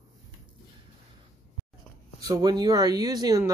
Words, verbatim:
So when you are using